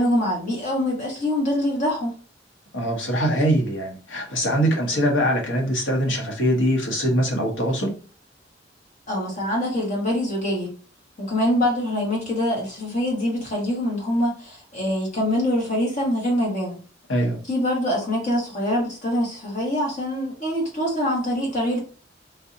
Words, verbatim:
مع البيئة وما يبقاش ليهم ده اللي يفضحهم. آه، بصراحة هايل يعني، بس عندِك أمثلة بقى على كائنات بتستخدم الشفافية دي في الصيد مثلًا أو التواصل؟ أو مثلًا عندك الجمبري زجاجي، وكمان بعض الحليمات كده الشفافية دي بتخلّيهم إن هُم آآ يكمّلوا الفريسة من غير ما يبانوا. أيوه. في برضه أسماك كده صغيرة بتستخدم الشفافية عشان يعني تتواصل عن طريق تغيير